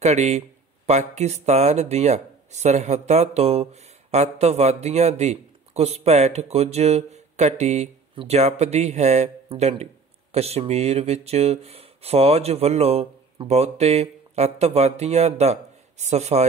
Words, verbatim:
ਘੜੀ ਪਾਕਿਸਤਾਨ ਦੀਆਂ ਸਰਹੱਦਾਂ ਤੋਂ ਅੱਤਵਾਦੀਆਂ ਦੀ ਘੁਸਪੈਠ ਕੁਝ ਘਟੀ ਜਾਪਦੀ ਹੈ ਡੰਡੀ। ਕਸ਼ਮੀਰ ਵਿੱਚ ਫੌਜ ਵੱਲੋਂ ਬਹੁਤੇ ਅੱਤਵਾਦੀਆਂ ਦਾ ਸਫਾਈ